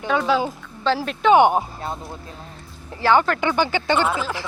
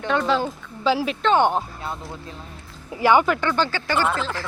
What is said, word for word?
Petrol bunk ಬಂದ್ಬಿಟ್ಟು ಯಾವ petrol bunk ಅಂತ ಗೊತ್ತಿಲ್ಲ.